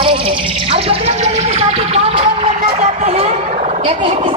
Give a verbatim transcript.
और बजरंग बली के साथ कौन कौन बनना चाहते हैं? कहते हैं